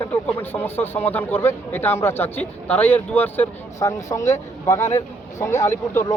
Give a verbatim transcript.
Central government সমস্যার সমাধান করবে, এটা আমরা চাচ্ছি। তারাইয়ের ডুয়ার্সের সঙ্গে বাগানের সঙ্গে আলিপুরদুয়ার